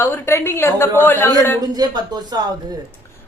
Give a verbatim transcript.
அவர் ட்ரெண்டிங்ல இருந்தப்போ முடிஞ்சே பத்து வருஷம் ஆகுது.